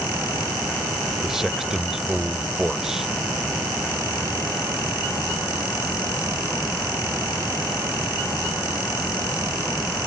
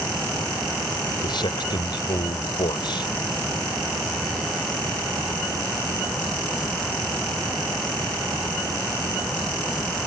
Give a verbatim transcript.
the sexton's old horse.